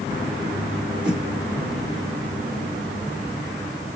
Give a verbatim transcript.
(no speech)